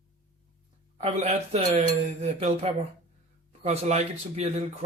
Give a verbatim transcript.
I will add the, the bell pepper because I like it to be a little crunchy.